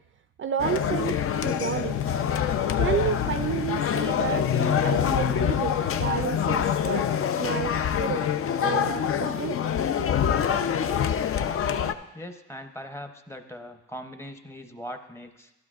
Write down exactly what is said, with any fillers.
alongside the body. When you finally see the Yes, and perhaps that uh, combination is what makes